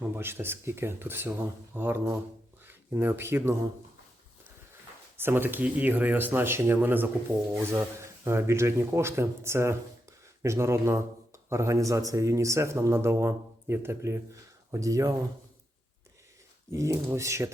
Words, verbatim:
Ви бачите, скільки тут всього гарного і необхідного. Саме такі ігри і оснащення мене закуповував за бюджетні кошти. Це міжнародна організація ЮНІСЕФ нам надала. Є теплі одіяла. І ось ще